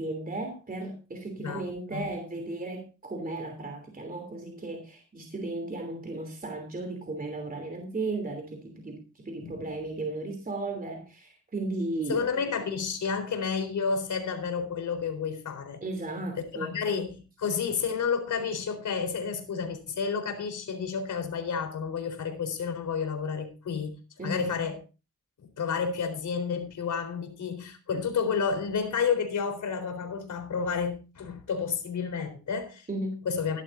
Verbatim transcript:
per Esatto. effettivamente vedere com'è la pratica, no, così che gli studenti hanno un primo assaggio di com'è lavorare in azienda, di che tipi di tipi di problemi devono risolvere. Secondo Quindi me capisci anche meglio se è davvero quello che vuoi fare, perché esatto, magari così se non lo capisci, ok, se- eh, scusami, se lo capisci e dici ok, ho sbagliato, non voglio fare questo, io non voglio lavorare qui, cioè magari mh-mh, fare, provare più aziende, più ambiti, quel- tutto quello, il ventaglio che ti offre la tua facoltà, provare tutto possibilmente, mh-mh. questo ovviamente